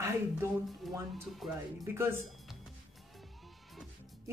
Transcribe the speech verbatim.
I don't want to cry because